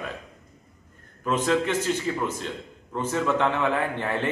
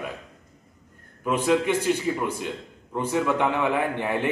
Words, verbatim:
Procedure किस चीज की प्रोसीजर? प्रोसीजर बताने वाला है न्यायालय